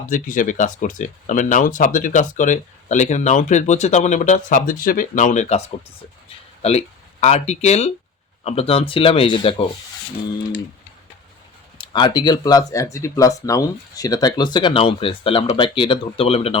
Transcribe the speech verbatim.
Subject হিসেবে কাজ করছে, তার মানে নাউন সাবজেক্টের কাজ করে, তাহলে এখানে নাউন ফ্রেজ বলছে, তার মানে এটা সাবজেক্ট হিসেবে নাউনের কাজ করতেছে। তাহলে আর্টিকেল আমরা জানছিলাম, এই যে দেখো article plus adjective plus noun, সেটা থাকলে হচ্ছে নাউন ফ্রেজ। তাহলে আমরা ব্যাককে এটা ধরতে বললাম এটা